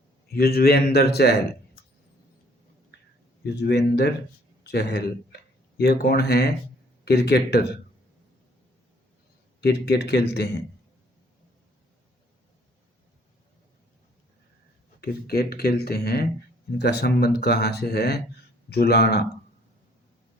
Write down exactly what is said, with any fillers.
युजवेंद्र चहल। युजवेंद्र चहल ये कौन है? क्रिकेटर, क्रिकेट खेलते हैं, क्रिकेट खेलते हैं। इनका संबंध कहाँ से है? जुलाना,